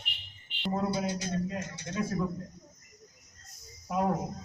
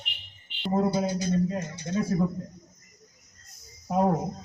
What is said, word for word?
ಮೂರು ಬೆಳೆಯಲ್ಲಿ ನಿಮಗೆ ಬೆಲೆ ಸಿಗುತ್ತೆ. ತಾವು